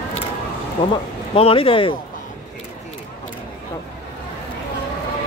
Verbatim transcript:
望望望望你哋。